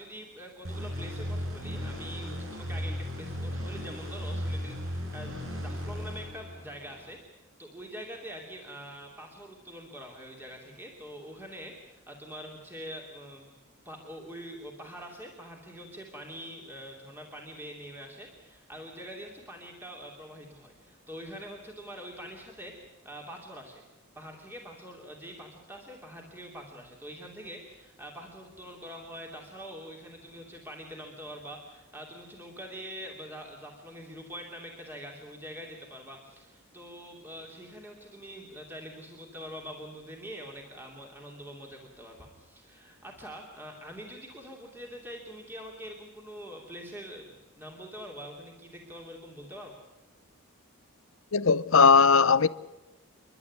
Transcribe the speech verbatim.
যদি কতগুলো প্লেসের কথা বলি, আমি তোমাকে আগে একটা প্লেসের কথা বলি, যেমন ধরো জাফলং নামে একটা জায়গা আছে, তো ওই জায়গাতে আর কি পাথর উত্তোলন করা হয় ওই জায়গা থেকে। তো ওখানে তোমার হচ্ছে ওই পাহাড় আছে, পাহাড় থেকে হচ্ছে পানি ঝর্ণার পানি বেয়ে নেমে আসে, আর ওই জায়গা দিয়ে হচ্ছে পানি একটা প্রবাহিত হয়। তো ওইখানে হচ্ছে তোমার ওই পানির সাথে পাথর আসে, পাহাড় থেকে পাথর, যেই পাথরটা আছে পাহাড় থেকে পাথর আসে, তো ওইখান থেকে পাথর উত্তোলন করা হয়। তাছাড়াও ওইখানে তুমি হচ্ছে পানিতে নামতে পারবা, তুমি হচ্ছে নৌকা দিয়ে জাফলং এ জিরো পয়েন্ট নামে একটা জায়গা আছে, ওই জায়গায় যেতে পারবা। তো সেইখানে হচ্ছে তুমি চাইলে গোসল করতে পারবা বা বন্ধুদের নিয়ে অনেক আনন্দ বা মজা করতে পারবা। আচ্ছা, আমি যদি কোথাও ঘুরতে যেতে চাই, তুমি কি আমাকে এরকম কোনো প্লেসের নাম বলতে পারবা, ওখানে কি দেখতে পারবো এরকম বলতে পারবো? দেখো, আহ আমি